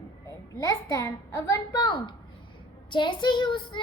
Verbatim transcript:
less than a one pound. जैसे ही उसने